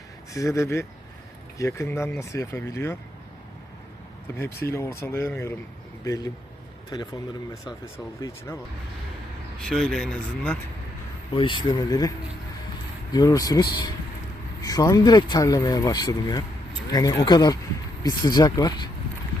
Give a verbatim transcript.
Size de bir yakından nasıl yapabiliyor. Tabii hepsiyle ortalayamıyorum belli telefonların mesafesi olduğu için ama şöyle en azından o işlemeleri görürsünüz. Şu an direkt terlemeye başladım ya. Yani evet, o kadar bir sıcak var.